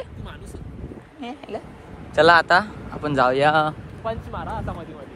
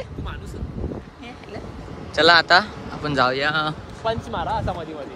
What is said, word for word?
चला आता आपण जाऊया पंच मारा समाधीमध्ये.